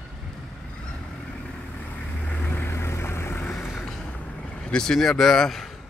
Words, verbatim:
Di sini ada